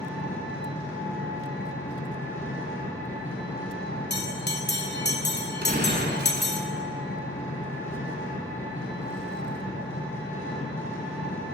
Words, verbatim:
(no speech)